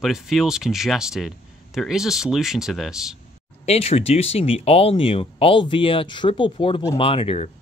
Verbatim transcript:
but it feels congested. There is a solution to this. Introducing the all-new Alvia Triple Portable Monitor.